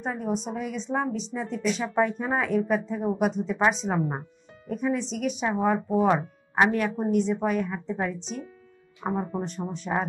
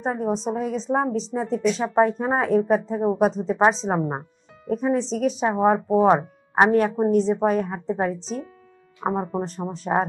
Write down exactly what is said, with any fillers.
Totally অচল হয়ে গেছিলাম, বিছনাতে পেশাব পায়খানা এর কাছ থেকে ওকাত হতে পারছিলাম না। এখানে চিকিৎসা হওয়ার পর আমি এখন নিজে পায়ে হাঁটতে পারছি, আমার কোনো সমস্যা আর